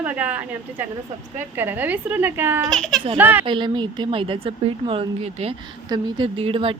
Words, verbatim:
बघा आणि आमच्या चॅनलला सबस्क्राईब करायला विसरू नका. सर्वात पहिले मी इथे मैद्याचं पीठ मळून घेते. तर मी इथे दीड वाटी